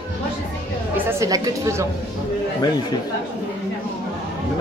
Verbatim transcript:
Et ça, c'est de la queue de faisan. Magnifique.